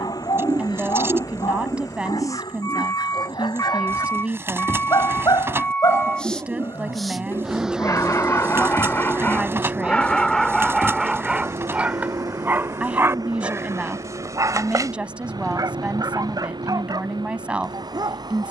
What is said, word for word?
and though he could not defend his princess, he refused to leave her. He stood like a man in a dream. Am I betrayed? I have leisure enough. I may just as well spend some of it in adorning myself, in